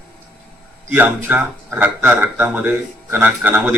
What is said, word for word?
ती आमच्या रक्ता रक्तामध्ये कणा कणामध्ये